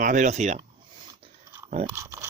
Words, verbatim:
a velocidad, ¿vale?